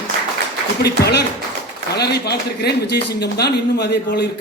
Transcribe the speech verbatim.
இப்படி பலர் பலரை பார்த்திருக்கிறேன். விஜய் சிங்கம் தான் இன்னும் அதே போல